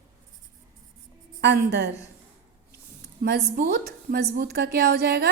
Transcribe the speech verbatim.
अंदर। मजबूत, मजबूत का क्या हो जाएगा?